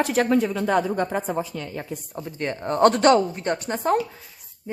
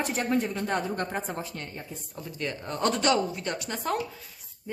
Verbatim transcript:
zobaczyć, jak będzie wyglądała druga praca właśnie, jak jest obydwie od dołu widoczne są.